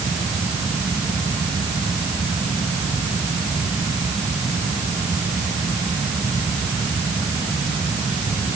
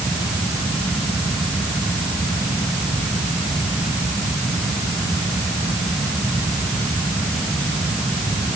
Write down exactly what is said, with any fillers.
(no speech)